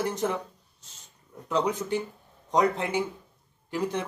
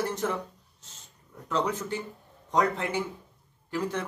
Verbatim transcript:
ଜିନିଷର trouble shooting fault finding କେମିତି